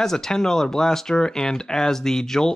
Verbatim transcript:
As a ten dollar blaster and as the Jolt